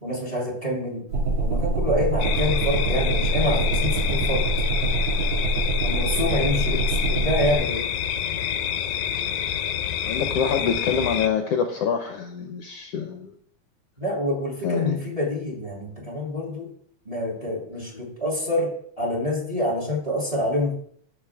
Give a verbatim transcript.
وناس مش عايزه تكمل. المكان كله قايم على كام فرد يعني، مش قايم على خمسين ستين فرد. لما نصهم هيمشوا ده هيعمل ايه؟ بقول لك الواحد بيتكلم على كده بصراحة، يعني مش لا و- والفكره ان يعني. في بديل، يعني انت كمان برضو ما ت- مش بتأثر على الناس دي علشان تأثر عليهم